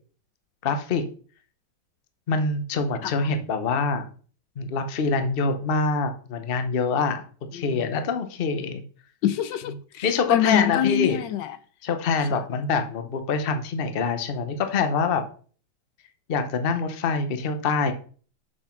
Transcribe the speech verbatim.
กราฟิกมันโชว์เหมือนโชว์เห็นแบบว่ารับฟรีแลนซ์เยอะมากเหมือนงานเยอะอ่ะ โอเคน่าจะโอเค นี่โชว์ก็แพลนนะพี่โชว์แพลนแบบมันแบบโน้ตบุ๊กไปทำที่ไหนก็ได้ใช่ไหมนี่ก็แพลนว่าแบบ อยากจะนั่งรถไฟไปเที่ยวใต้